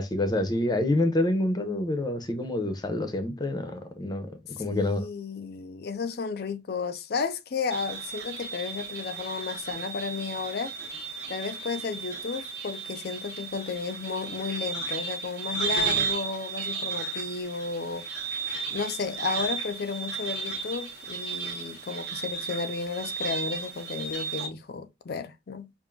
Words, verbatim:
y cosas así. Ahí me entretengo un rato, pero así como de usarlo siempre, no, no, como que no. Sí, esos son ricos. ¿Sabes qué? Ah, siento que tal vez la plataforma más sana para mí ahora, tal vez puede ser YouTube, porque siento que el contenido es mu- muy, lento, o sea, como más largo, más informativo. No sé, ahora prefiero mucho ver YouTube y como que seleccionar bien a los creadores de contenido que elijo ver, ¿no?